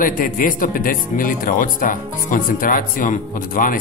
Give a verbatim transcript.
Dodajte dvjesto pedeset mililitara octa s koncentracijom od dvanaest